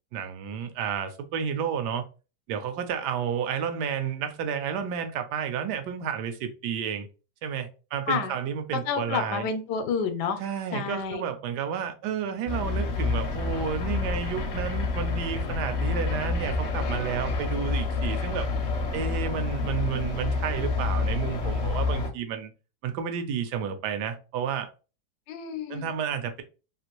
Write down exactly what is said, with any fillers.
หนังอ่าซูเปอร์ฮีโรเนาะเดี๋ยวเขาก็จะเอา Iron Man นักแสดง Iron Man กลับมาอีกแล้วเนี่ยเพิ่งผ่านไปสิบปีเองใช่ไหมมาเป็นค่ะคราวนี้มาเป็นก็จะตัวร้ายกลับมาเป็นตัวอื่นเนาะใช่ใช่ก็คือแบบเหมือนกับว่าเออให้เรานึกถึงแบบโอ้นี่ไงยุคนั้นมันดีขนาดนี้เลยนะเนี่ยเขากลับมาแล้วไปดูอีกสิซึ่งแบบเอ๊มันมันมันมันใช่หรือเปล่าในมุมผมผมว่าบางทีมันมันก็ไม่ได้ดีเสมอไปนะเพราะว่าอืมนั้นถ้ามันอาจจะเป็น